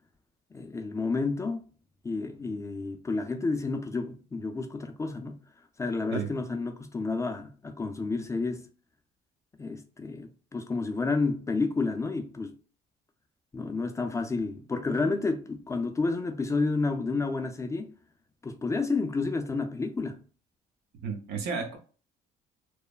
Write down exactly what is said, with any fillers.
el momento y, y, pues la gente dice, no, pues yo, yo busco otra cosa, ¿no? O sea, la verdad sí. es que nos han acostumbrado a, a consumir series, este, pues como si fueran películas, ¿no? Y pues no, no es tan fácil, porque realmente cuando tú ves un episodio de una, de una buena serie, pues podría ser inclusive hasta una película. Exacto.